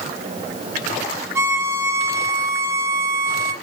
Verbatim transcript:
(no speech)